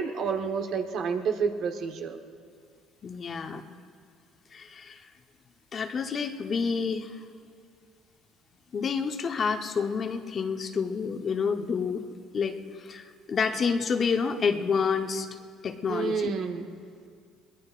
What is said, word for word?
almost like scientific procedure. Yeah, that was like we they used to have so many things to you know do, like that seems to be you know advanced technology. Hmm.